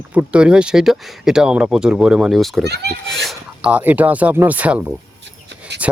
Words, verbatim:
Foot তৈরি হয় সেইটা, এটাও আমরা প্রচুর পরিমাণে ইউজ করে থাকি। আর এটা আছে আপনার স্যালবো।